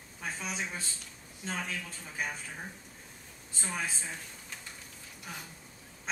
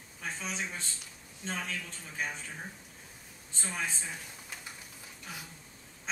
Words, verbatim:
My father was not able to look after her, so I said, um,